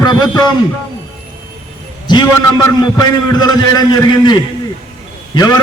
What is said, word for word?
ప్రభుత్వం GO number ముప్పైని విడుదల చేయడం జరిగింది. ఎవరు